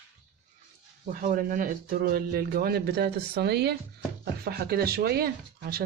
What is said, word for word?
واحاول ان انا الجوانب بتاعه الصينيه ارفعها كده شويه عشان